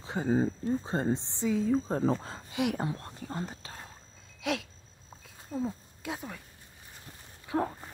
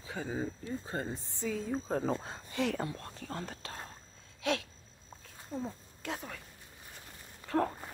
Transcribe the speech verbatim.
couldn't, you couldn't see, you couldn't know. Hey, I'm walking on the dog. Hey, come on, get away. Come on.